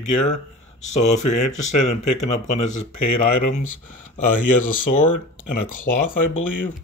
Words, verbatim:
gear. So if you're interested in picking up one of his paid items, uh, he has a sword and a cloth, I believe.